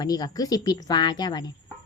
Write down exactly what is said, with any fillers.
วันนี้ก็คือสิปิดฟ้าจ้าบัดนี้